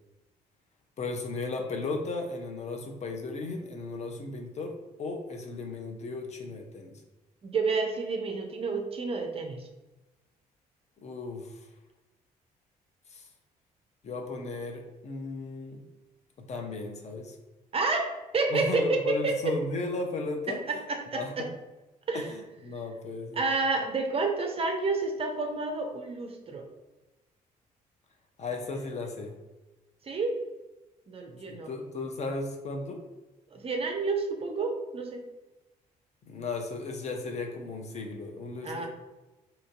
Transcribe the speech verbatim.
Por el sonido de la pelota, en honor a su país de origen, en honor a su inventor, o es el diminutivo chino de tenis. Yo voy a decir diminutivo chino de tenis. Uf. Yo voy a poner mmm, también, ¿sabes? Por el sonido de la pelota. No, no puede ser. Ah, ¿de cuántos años está formado un lustro? Ah, esta sí la sé. ¿Sí? No, yo no. ¿Tú, ¿Tú sabes cuánto? ¿Cien años, supongo? No sé. No, eso, eso ya sería como un siglo. Un lustro. Ah.